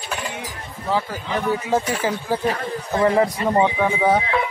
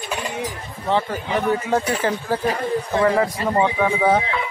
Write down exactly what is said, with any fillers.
Motor ഞാൻ വീട്ടിലേക്ക് കിണറ്റിലേക്ക് വെള്ളം അടിച്ചിരുന്ന മോട്ടറാണിതാ.